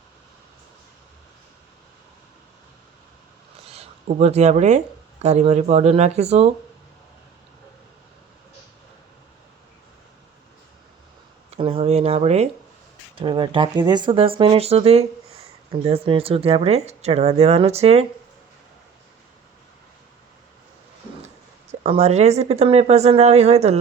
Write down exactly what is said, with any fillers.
ઉપરથી આપણે કાળી મરી પાવડર નાખીશું. અને હવે એને આપણે થોડી વાર ઢાંકી દઈશું દસ મિનિટ સુધી. દસ મિનિટ સુધી આપણે ચડવા દેવાનું છે. અમારી રેસીપી તમને પસંદ આવી હોય તો